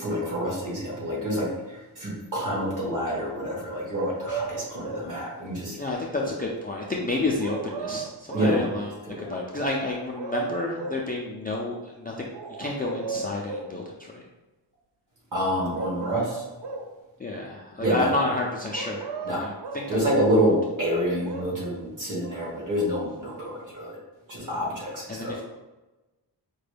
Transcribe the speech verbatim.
for like for us example, like there's like if you climb up the ladder or whatever, like you're on like the highest point of the map. You just Yeah, I think that's a good point. I think maybe it's the openness. Something I yeah. don't think about it. Because I, I remember there being no nothing. You can't go inside any buildings, right? Um, on Rust. Yeah. Like yeah. I'm not one hundred percent sure. No. I think there's like a little area you can go to and sit in there, but there's no no buildings really, just objects and, and stuff. Then if,